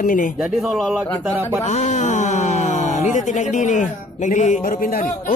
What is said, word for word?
ini. Jadi seolah-olah kita dapat. Ah, ini titik McD nih. McD baru pindah nih.